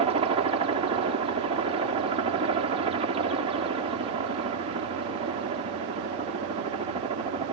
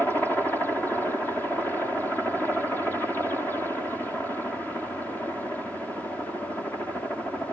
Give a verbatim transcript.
(no speech)